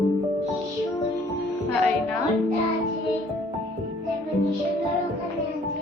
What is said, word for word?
Ay na?